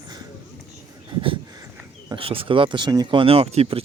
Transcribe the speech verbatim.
Так що сказати, що нікого нема в тій причині.